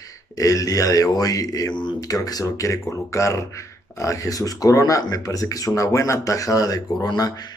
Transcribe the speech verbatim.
el día de hoy. Eh, creo que se lo quiere colocar a Jesús Corona. Me parece que es una buena tajada de Corona